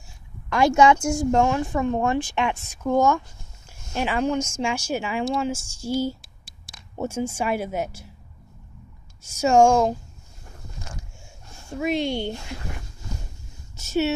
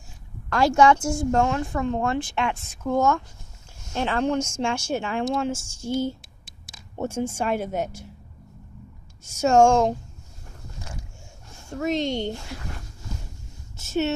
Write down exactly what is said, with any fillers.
I got this bone from lunch at school, and I'm going to smash it, and I want to see what's inside of it. So, three, two,